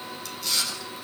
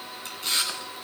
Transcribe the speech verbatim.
(no speech)